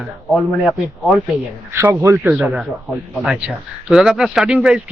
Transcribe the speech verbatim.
All মানে আপনি all পেয়ে যাবেন, সব হোলসেল দাদা। আচ্ছা, তো দাদা আপনার স্টার্টিং প্রাইস